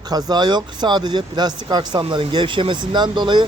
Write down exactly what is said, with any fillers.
Kaza yok. Sadece plastik aksamların gevşemesinden dolayı